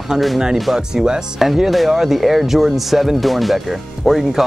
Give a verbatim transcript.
one hundred ninety bucks U S. And here they are, the Air Jordan seven Doernbecher, or you can call